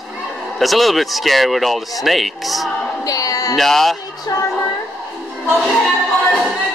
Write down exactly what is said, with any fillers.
That's a little bit scary with all the snakes. Nah. Nah.